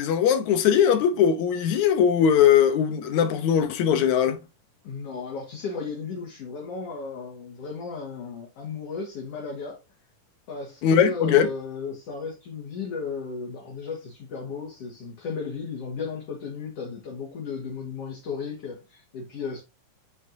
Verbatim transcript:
Des endroits à me conseiller un peu pour où y vivre ou, euh, ou n'importe où dans le sud en général? Non, alors tu sais, moi, il y a une ville où je suis vraiment, euh, vraiment un- amoureux, c'est Malaga. Parce que Ouais, ok. euh, ça reste une ville. Euh, alors déjà, c'est super beau, c'est c'est une très belle ville. Ils ont bien entretenu, tu as, beaucoup de, de monuments historiques. Et puis, euh,